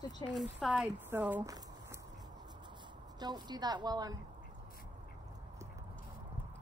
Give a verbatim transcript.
to change sides, so don't do that while I'm